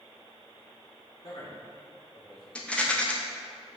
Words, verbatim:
Governor.